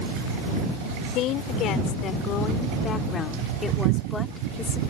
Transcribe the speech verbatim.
Seen against that glowing background, it was but the